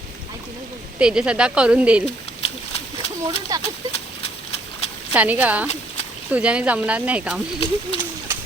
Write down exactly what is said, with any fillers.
तेजस आता करून देईल. मोडून टाक. सानिका तुझ्याने जमणार नाही काम.